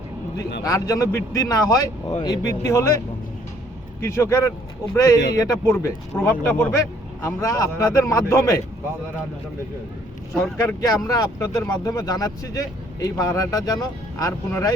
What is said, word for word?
আর যেন বৃদ্ধি না হয়। এই বৃদ্ধি হলে কৃষকের উপরে এটা পড়বে, প্রভাবটা পড়বে। আমরা আপনাদের মাধ্যমে সরকারকে আমরা আপনাদের মাধ্যমে জানাচ্ছি যে এই ভাড়াটা যেন আর পুনরায়